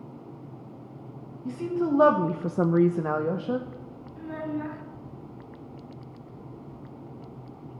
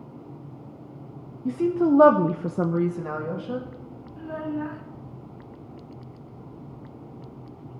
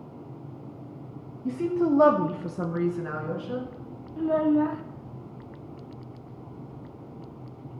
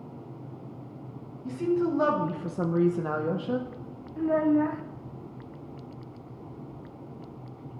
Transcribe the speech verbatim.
You seem to love me for some reason, Alyosha. Mama.